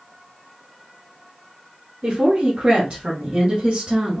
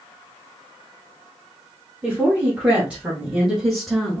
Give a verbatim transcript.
Before he crept from the end of his tongue